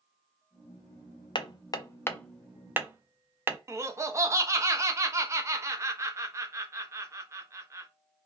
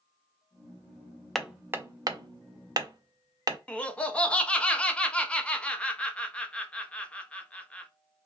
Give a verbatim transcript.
(no speech)